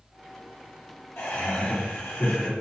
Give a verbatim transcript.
(no speech)